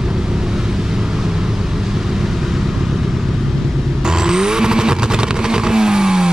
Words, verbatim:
(no speech)